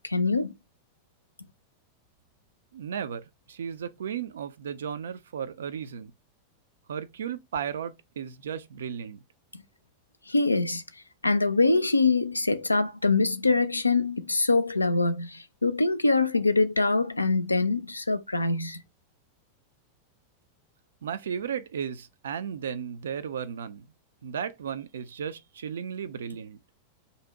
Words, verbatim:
Can you? Never. She is the queen of the genre for a reason. Hercule Poirot is just brilliant. He is. And the way she sets up the misdirection, it's so clever. You think you're figured it out and then surprise. My favorite is And Then There Were None. That one is just chillingly brilliant.